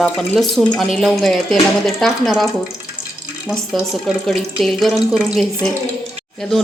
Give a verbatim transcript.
आपण लसूण आणि लवंगा या तेलामध्ये टाकणार आहोत. मस्त असं कडकडीत तेल गरम करून घ्यायचे. या दोन